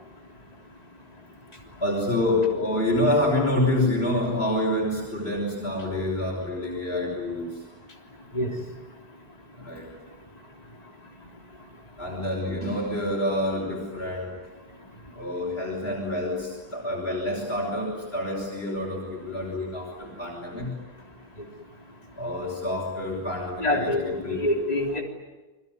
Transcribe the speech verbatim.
Also, oh, you know, have you noticed, you know, how even students nowadays are building A I tools, Yes, right? And then, you know, there are different oh, health and wealth, uh, wellness startups that I see a lot of people are doing after pandemic. yes. Uh, so after pandemic, I Yeah, guess they, people, they